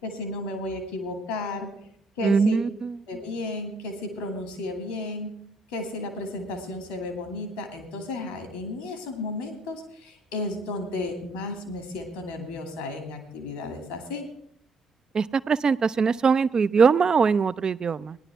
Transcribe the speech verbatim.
que si no me voy a equivocar, que si Ujú. hice bien, que si pronuncié bien, que si la presentación se ve bonita. Entonces, ah, en esos momentos es donde más me siento nerviosa en actividades así. ¿Estas presentaciones son en tu idioma o en otro idioma?